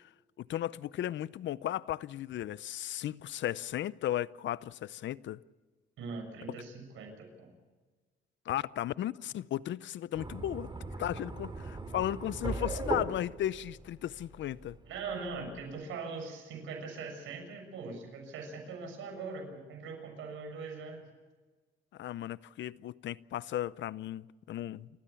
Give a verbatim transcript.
O teu notebook ele é muito bom. Qual é a placa de vídeo dele? É quinhentos e sessenta ou é quatrocentos e sessenta? Não, é trinta cinquenta, pô. Ah, tá. Mas mesmo assim, pô, trinta e cinquenta é muito boa. Tu tá achando como- falando como se não fosse nada, um R T X trinta cinquenta. Não, não, é porque tu falou cinquenta sessenta e, pô, cinquenta sessenta lançou agora, pô. Eu comprei o computador há uns dois anos. Ah, mano, é porque o tempo passa pra mim. Eu não.